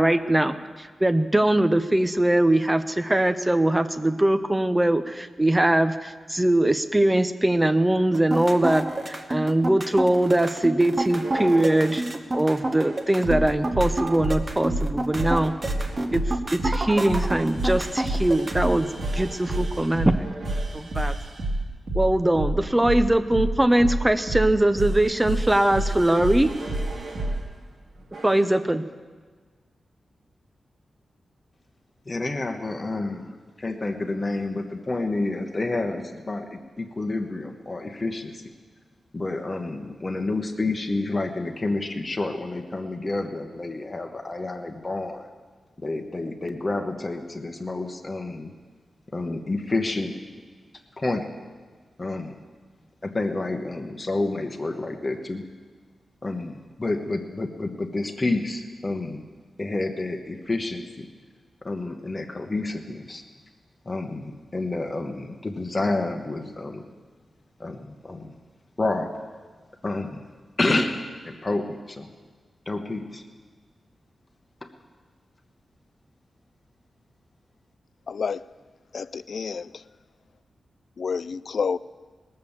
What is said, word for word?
right now. We are done with the phase where we have to hurt, where we have to be broken, where we have to experience pain and wounds and all that, and go through all that sedative period of the things that are impossible or not possible. But now it's it's healing time. Just heal. That was beautiful command of that. Well done. The floor is open. Comments, questions, observation, flowers for Laurie. The floor is open. Yeah, they have a, um, can't think of the name, but the point is they have, it's about equilibrium or efficiency. But um, when a new species, like in the chemistry short, when they come together, they have an ionic bond. They they, they gravitate to this most um, um, efficient point. Um, I think like um, soulmates work like that too. Um, but, but but but but this piece, um, it had that efficiency. Um, and that cohesiveness, um, and the, um, the design was um, um, um, raw um, and potent, so dope piece. I like at the end where you close